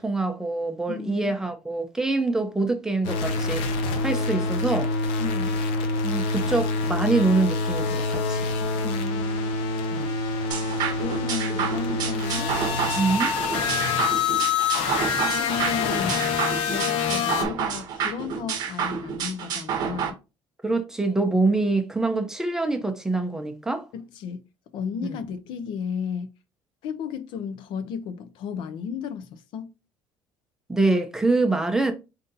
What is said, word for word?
통하고 뭘 음. 이해하고 게임도 보드게임도 같이 할 수 있어서 음, 그쪽 많이 노는 느낌이 들어 같이. 그렇지. 너 몸이 그만큼 칠 년이 더 지난 거니까. 그치. 언니가 음. 느끼기에 회복이 좀 더디고 더 많이 힘들었었어? 네, 그 말은